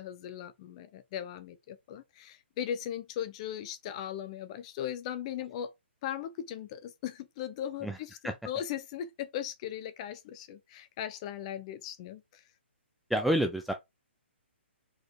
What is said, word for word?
hazırlanmaya devam ediyor falan. Birisinin çocuğu, işte, ağlamaya başlıyor. O yüzden benim o parmak ucumda ıslıkladığım hafif o sesini hoşgörüyle karşılaşır karşılarlar diye düşünüyorum. Ya, öyledir za